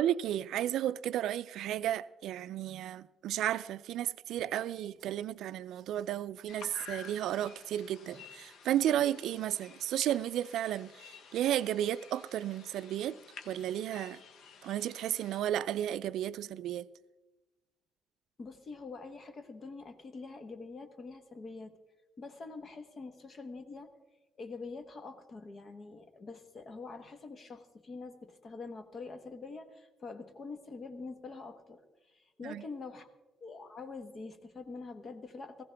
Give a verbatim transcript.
باقول لِك إيه، عايزة آخُد كده رأيِك في حاجة يعني مش عارفة، في ناس كتير أوي اتكلّمت عن الموضوع ده وفي ناس ليها آراء كتير جدًا، فأنتِ رأيِك إيه مثلًا، السوشيال ميديا فعلًا ليها إيجابيات أكتر من سلبيات والّا ليها والّا أنتِ بتحسّي إن هو لأ، ليها إيجابيات وسلبيات؟ بُصّي، هو أي حاجة في الدنيا أكيد ليها إيجابيات وليها سلبيات، بس أنا باحس إن السوشيال ميديا إيجابياتها أكتر يعني، بس هو على حسب الشخص، في ناس بتستخدمها بطريقة سلبية، فبتكون السلبيات بالنسبة لها أكتر، تمام. لكن لو حد عاوز يستفاد منها بجد فلأ طبعًا